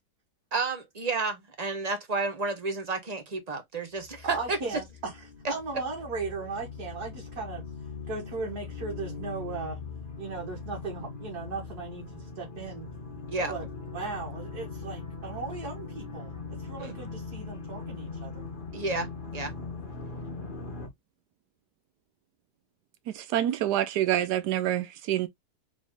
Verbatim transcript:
Um, yeah, and that's why one of the reasons I can't keep up. There's just I can't. I'm a moderator and I can't. I just kind of go through and make sure there's no, uh, you know, there's nothing, you know, nothing I need to step in. Yeah. But wow, it's like, and all young people. It's really good to see them talking to each other. Yeah, yeah. It's fun to watch you guys. I've never seen